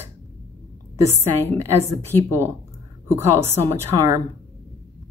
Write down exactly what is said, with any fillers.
the same as the people who cause so much harm.